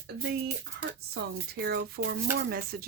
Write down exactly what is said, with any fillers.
the Heart Song Tarot for more messages.